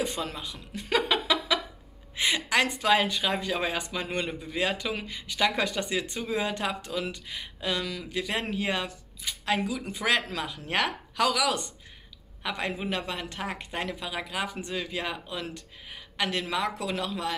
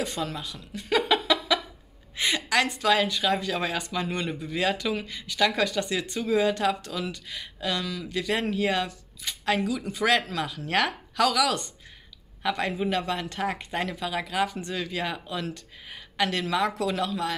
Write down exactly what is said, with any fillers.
von machen. Einstweilen schreibe ich aber erstmal nur eine Bewertung. Ich danke euch, dass ihr zugehört habt und ähm, wir werden hier einen guten Thread machen, ja? Hau raus! Hab einen wunderbaren Tag, deine Paragraphen Sylvia und an den Marco nochmal.